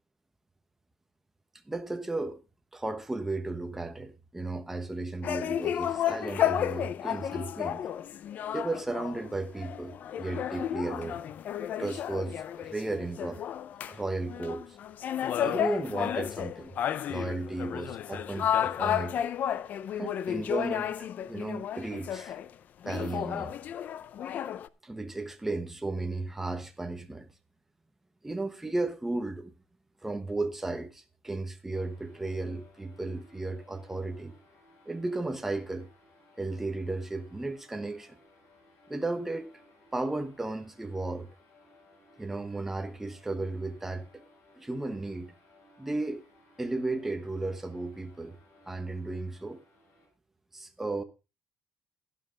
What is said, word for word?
That's such a thoughtful way to look at it. You know, isolation And really anything wasn't wrong with silent come with anymore. me. I think it's Instantly. fabulous. They were surrounded by people, yet deeply alone. Everybody Trust shows. was rare in Says ro- what? royal courts. And that's Hello? okay. Everyone wanted something. Izzy Loyalty was originally said she often was Uh, gonna I'll economic, tell you what, eh, we would have enjoyed Icy, but you you know know, what? It's creates okay. Full paranoia, house. We do have, We have a which explains so many harsh punishments. You know, fear ruled from both sides. Kings feared betrayal, people feared authority. It became a cycle. Healthy leadership needs connection. Without it, power turns evolved. You know, monarchies struggled with that human need. They elevated rulers above people, and in doing so, s- uh,